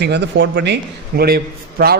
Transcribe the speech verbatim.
நீங்கள் வந்து ஃபோன் பண்ணி உங்களுடைய ப்ராப்ளம்